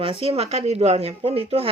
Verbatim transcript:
masih, maka dijualnya pun itu